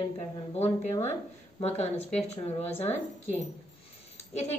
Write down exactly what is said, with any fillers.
पे बोन पेवान मकानस पे रोजान कह।